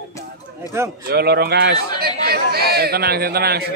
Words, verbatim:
Yo lorong guys. Yang tenang, yang tenang.